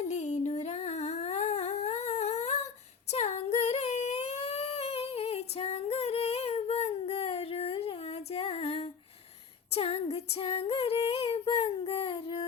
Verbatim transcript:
లేనురా చాంగురే చాంగురే బంగారు రాజా చాంగు చాంగురే బంగారు